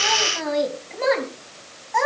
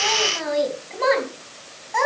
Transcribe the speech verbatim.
Come on.